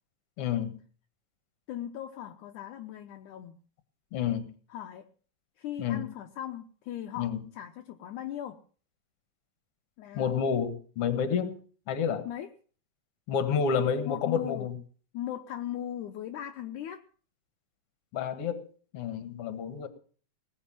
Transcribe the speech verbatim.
ừ, Từng tô phở có giá là mười nghìn đồng. ừ, Hỏi khi ăn ừ, phở xong thì họ ừ. trả cho chủ quán bao nhiêu? Một Nào. mù mấy mấy điếc? Hai điếc à? Mấy? Một mù là mấy, một Một có một mù. mù. Một thằng mù với ba thằng điếc. Ba điếc. Ừ, hoặc là bốn người.